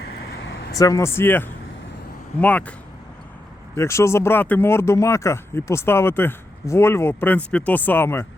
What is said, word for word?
Це в нас є Мак. Якщо забрати морду Мака і поставити Volvo, в принципі, то саме.